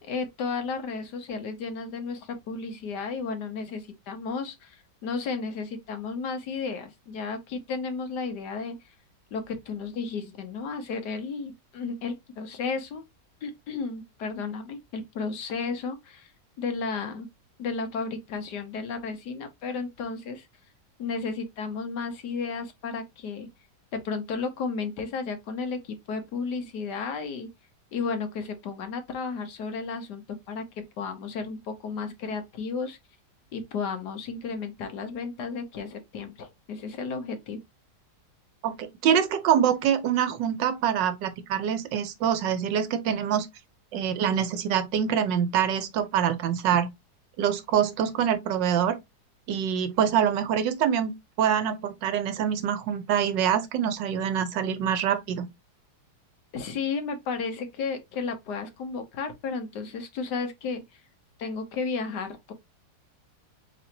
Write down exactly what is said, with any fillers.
eh, todas las redes sociales llenas de nuestra publicidad y bueno, necesitamos, no sé, necesitamos más ideas. Ya aquí tenemos la idea de lo que tú nos dijiste, ¿no? Hacer el, el proceso, perdóname, el proceso de la, de la fabricación de la resina, pero entonces necesitamos más ideas para que de pronto lo comentes allá con el equipo de publicidad y, y bueno, que se pongan a trabajar sobre el asunto para que podamos ser un poco más creativos y podamos incrementar las ventas de aquí a septiembre. Ese es el objetivo. Ok, ¿quieres que convoque una junta para platicarles esto? O sea, decirles que tenemos eh, la necesidad de incrementar esto para alcanzar los costos con el proveedor y pues a lo mejor ellos también puedan aportar en esa misma junta ideas que nos ayuden a salir más rápido. Sí, me parece que, que la puedas convocar, pero entonces tú sabes que tengo que viajar po-